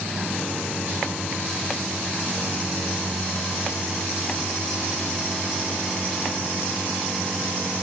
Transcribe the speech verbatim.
(no speech)